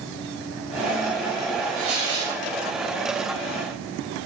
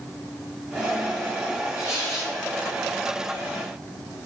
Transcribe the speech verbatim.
(no speech)